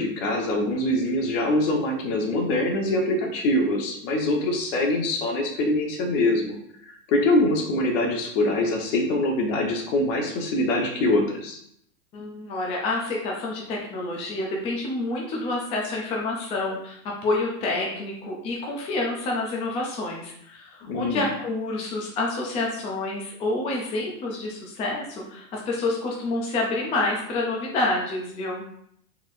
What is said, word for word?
De casa, alguns vizinhos já usam máquinas modernas e aplicativos, mas outros seguem só na experiência mesmo. Porque algumas comunidades rurais aceitam novidades com mais facilidade que outras. Hum, olha, a aceitação de tecnologia depende muito do acesso à informação, apoio técnico e confiança nas inovações. Onde há Uhum. cursos, associações ou exemplos de sucesso, as pessoas costumam se abrir mais para novidades, viu?